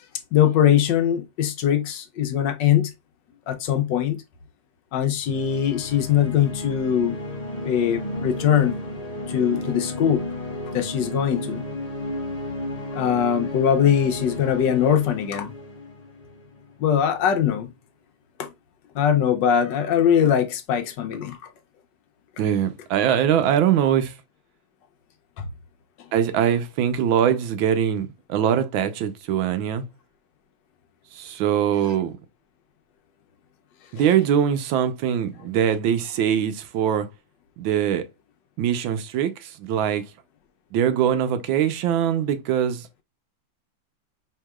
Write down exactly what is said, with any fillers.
The operation Strix is gonna end at some point, and she she's not going to uh, return to to the school that she's going to. Um, probably she's gonna be an orphan again. Well, I, I don't know. I don't know, but I, I really like Spike's family. Yeah, I I don't I don't know if I I think Lloyd is getting a lot attached to Anya, so they're doing something that they say is for the mission streaks, like they're going on vacation because